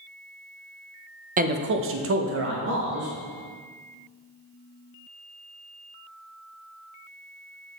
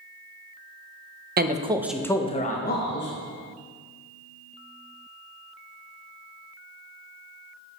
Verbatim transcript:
And of course he told her I was.